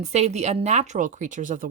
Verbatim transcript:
and save the unnatural creatures of the